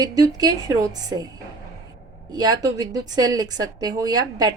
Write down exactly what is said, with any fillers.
विद्युत के स्रोत से या तो विद्युत सेल लिख सकते हो या बैटरी